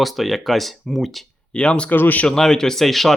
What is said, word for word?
просто якась муть. Я вам скажу, що навіть ось цей шар